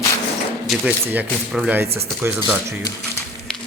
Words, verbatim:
дивитися, як він справляється з такою задачею.